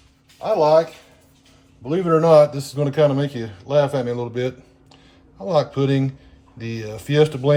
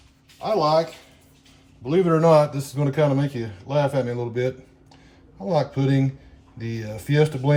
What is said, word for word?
I like, believe it or not, this is going to kind of make you laugh at me a little bit. I like putting the uh, Fiesta blend